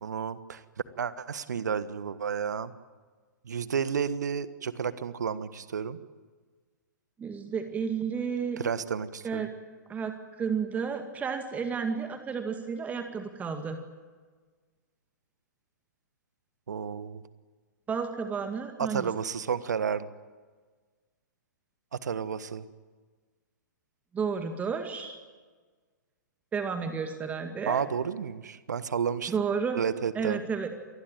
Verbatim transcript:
Onu ben miydi acaba ya? yüzde elli elli Joker hakkımı kullanmak istiyorum. yüzde elli Prens demek istiyorum. hakkında prens elendi. At arabasıyla ayakkabı kaldı. Oo. Bal kabağını At hangisi? arabası son kararım. At arabası. Doğrudur. Devam ediyoruz herhalde. Aa doğru muymuş? Ben sallamıştım. Doğru. Evet, evet, evet, evet.